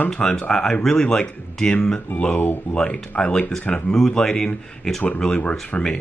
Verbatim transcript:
Sometimes I, I really like dim, low light. I like this kind of mood lighting. It's what really works for me.